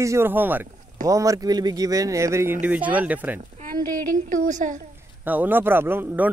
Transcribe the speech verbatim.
What is your homework? Homework will be given every individual sir, different. I am reading two, sir. No, no problem. Don't